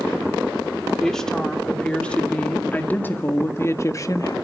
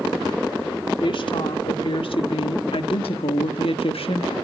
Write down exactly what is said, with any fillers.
Ishtar appears to be identical with the Egyptian